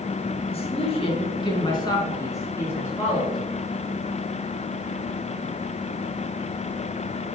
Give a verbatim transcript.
The solution given by Socrates is as follows.